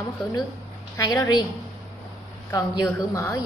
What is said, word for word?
không có khử nước, hai cái đó riêng. Còn vừa khử mỡ